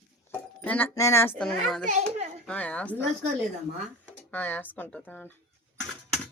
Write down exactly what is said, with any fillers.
నేను నేను వేస్తాను వేసుకోలేదమ్మా వేసుకుంటా.